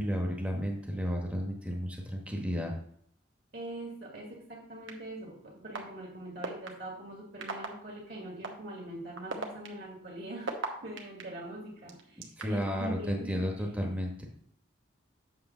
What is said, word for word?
le va a abrir la mente, le va a transmitir mucha tranquilidad. Eso, es exactamente eso, po- porque como le comentaba ahorita, he estado como súper melancólica y no quiero como alimentar más esa melancolía de, de la música. Claro, te Entonces, entiendo totalmente.